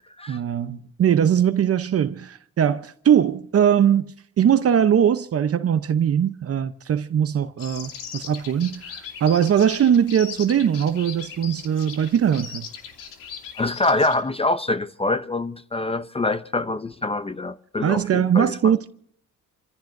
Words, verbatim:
Ja. Ne, das ist wirklich sehr schön. Ja. Du, ähm, ich muss leider los, weil ich habe noch 'n Termin, äh, treff muss noch, äh, was abholen. Aber es war sehr schön, mit dir zu reden und hoffe, dass wir uns, äh, bald wiederhören können. Alles klar, ja, hat mich auch sehr gefreut und, äh, vielleicht hört man sich ja mal wieder. Bin Alles auf jeden klar, Fall mach's gespannt. gut.